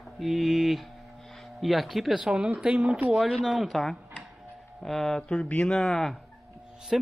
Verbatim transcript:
E, e aqui, pessoal, não tem muito óleo não, tá? A turbina